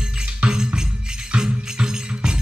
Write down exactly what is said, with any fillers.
(no speech)